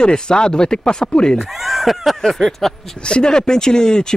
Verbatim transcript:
interessado vai ter que passar por ele. É verdade. Se de repente ele